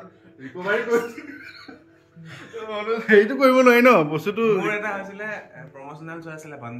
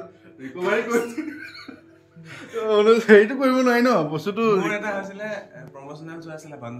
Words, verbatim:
recovery কৰিছে সেইটো কৰিব নোৱাৰি ন বস্তুটো মোৰ এটা হৈছিলে প্ৰমোশনাল চোৱা আছিলে